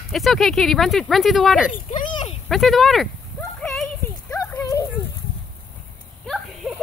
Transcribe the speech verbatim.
It's okay, Katie. Run through, run through the water. Katie, come here. Run through the water.